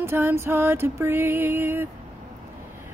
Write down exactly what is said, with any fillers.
Sometimes hard to breathe.